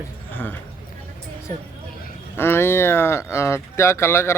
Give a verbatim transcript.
हां आणि त्या कलाकारा